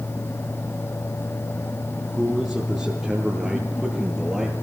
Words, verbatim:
Coolness of the September night, clicking the light.